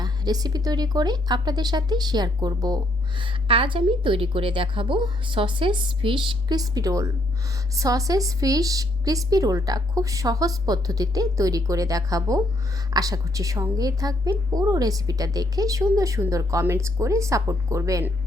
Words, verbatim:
Recipe তৈরি করে আপনাদের সাথে শেয়ার করব। আজ আমি তৈরি করে দেখাবো sausage fish crispy role. Sausage fish crispy রোলটা খুব সহজ পদ্ধতিতে তৈরি করে দেখাবো। আশা করছি সঙ্গেই থাকবেন, পুরো রেসিপিটা দেখে সুন্দর সুন্দর কমেন্টস করে সাপোর্ট করবেন।